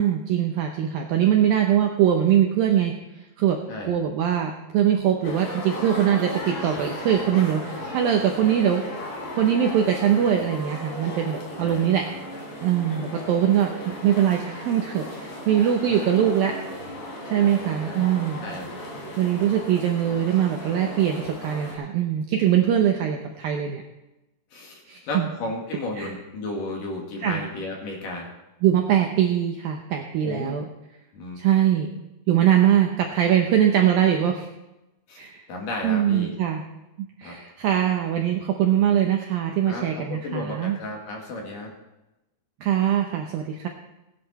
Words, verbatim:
อืม จริงค่ะ จริงค่ะ ตอนนี้มันไม่ได้ เพราะว่ากลัวมันไม่มีเพื่อนไง คือแบบใชกลัว่ แบบว่าเพื่อนไม่คบ หรือว่าจริง ๆ เพื่อนคนนั้นจะไปติดต่อกับอีก เพื่อนอีกคนหนึ่ง เดี๋ยวถ้าเลิกกับคนนี้ เดี๋ยวคนนี้ไม่คุยกับฉันด้วย อะไรอย่างเงี้ยค่ะ มันเป็นแบบอารมณ์นี้แหละ อืม แต่พอโตขึ้นก็ อือ ไม่เป็นไร ช่างมันเถอะ มีลูกก็อยู่กับลูกแล้ว ใช่ไหมคะ? อืม ใช่ วันนี้รู้สึกดีจังเลยได้มาแบบมาแลกเปลี่ยนประสบการณ์กันค่ะ อืม คิดถึงเพื่อน ๆ เลยค่ะ อยากกลับไทยเลยเนี่ย แล้อวืม ของพี่หมวกอยู่ อยู่ อยู่กี่คป่ะ กี่ปีครับอเมริกา? อยู่มา แปด ปีค่ะ แปด ปีโอ้ แล้ว อืม ใช่ อยู่มานานมาก กลับไทยไปเพื่อนยังจำเราได้อยู่หรือเปล่า? จำได้อืม ครับพี่ ค่ะ ครับ ค่ะ วันนี้ขอบคุณมาก ๆ เลยนะคะที่มคราับ แชร์กันนขอบคุณะคพี่หมวกเหมือนกันะ ครับ ครับ สวัสดีครับ ค่ะ ๆ สวัสดีค่ะ